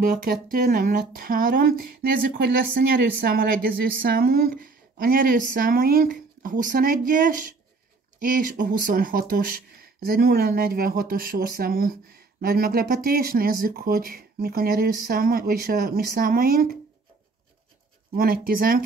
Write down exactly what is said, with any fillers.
kettő, nem lett három. Nézzük, hogy lesz a nyerőszámmal egyező számunk. A nyerőszámaink a huszonegyes és a huszonhatos. Ez egy nulla negyvenhatos sorszámú nagy meglepetés. Nézzük, hogy mik a nyerőszámai, vagyis a mi számaink. Van egy tizenkét.